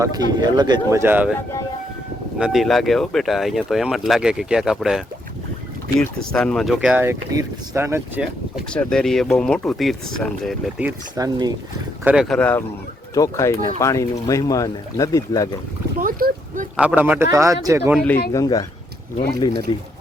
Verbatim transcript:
બાકી અલગ જ મજા આવે. નદી લાગે હો બેટા, અહીંયા તો એમ જ લાગે કે ક્યાંક આપણે તીર્થ સ્થાનમાં, જો કે આ એક તીર્થ સ્થાન જ છે. અક્ષરદેરી એ બહુ મોટું તીર્થ સ્થાન છે, એટલે તીર્થ સ્થાનની ખરેખર આમ ચોખ્ખાઈ ને પાણીનું મહિમા ને નદી જ લાગે. આપણા માટે તો આ જ છે ગોંડલી ગંગા, ગોંડલી નદી.